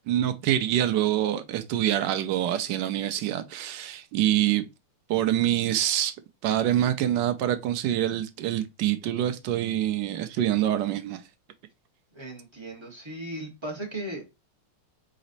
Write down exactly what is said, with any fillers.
no quería luego estudiar algo así en la universidad. Y por mis padres, más que nada, para conseguir el, el título, estoy estudiando ahora mismo. Entiendo. Sí, pasa que